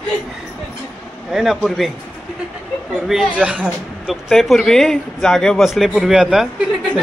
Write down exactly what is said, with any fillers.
आहे ना पूर्वी पूर्वी दुखतंय पूर्वी जागेवर बसले पूर्वी आता